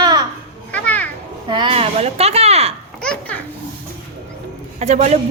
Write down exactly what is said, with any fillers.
হ্যাঁ বলো কাকা। আচ্ছা বলো